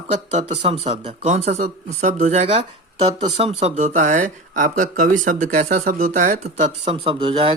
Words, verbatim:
आपका तत्सम शब्द। कौन सा शब्द हो जाएगा? तत्सम शब्द होता है। आपका कवि शब्द कैसा शब्द होता है? तो तत्सम शब्द हो जाएगा।